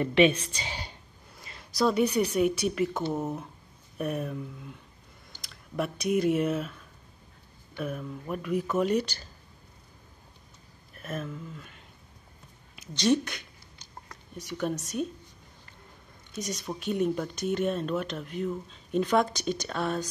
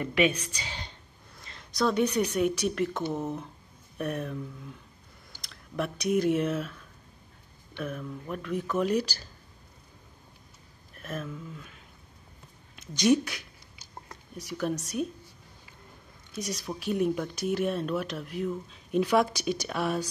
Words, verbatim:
the best. So this is a typical um, bacteria, um, what do we call it? Um, jig, as you can see. This is for killing bacteria and what have you. In fact, it has